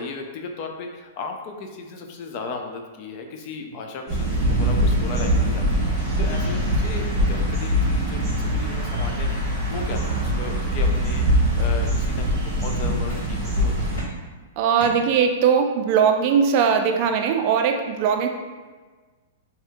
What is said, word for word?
ये व्यक्तिगत तौर पे आपको किस चीज़ ने सबसे ज़्यादा मदद की है? किसी भाषा को सीखने में थोड़ा कुछ थोड़ा लैंग्वेज का, तो ऐसे में सबसे बेहतरीन चीज़ जो सबसे जो सामान्य है, वो क्या है? उसको उसकी अपनी अ, किसी ने बहुत ज़्यादा मदद की हो तो? अ, देखिए एक तो ब्लॉगिंग्स देखा मैंने और एक ब्लॉगिंग